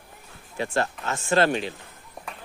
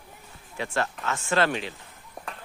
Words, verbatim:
त्याचा आसरा मिळेल.